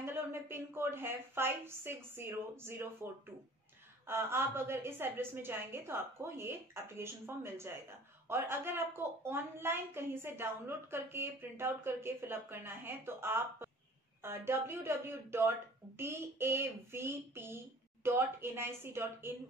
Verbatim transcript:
बेंगलोर में pin code है five six zero zero four to. आप अगर इस एड्रेस में जाएंगे तो आपको ये एप्लीकेशन फॉर्म मिल जाएगा। और अगर आपको ऑनलाइन कहीं से डाउनलोड करके प्रिंट आउट करके फिलअप करना है तो आप W W W dot D A V P dot N I C dot in